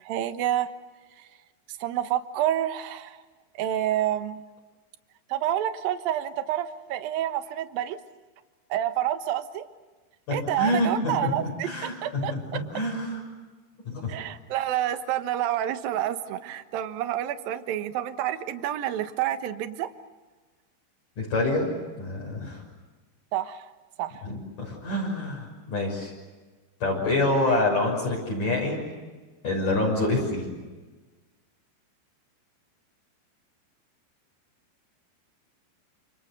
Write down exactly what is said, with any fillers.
حاجة، استنى افكر. آم، طب هقول لك سؤال سهل. انت تعرف ايه هي عاصمة باريس؟ آه، فرنسا قصدي. ايه ده، انا جاوبت على نفسي. لا لا استنى، لا معلش انا اسفة. طب هقول لك سؤال تاني. طب انت عارف ايه الدولة اللي اخترعت البيتزا؟ إيطاليا. آه، صح صح. ماشي. طب إيه هو ماشي. العنصر الكيميائي اللي رمزه إفي؟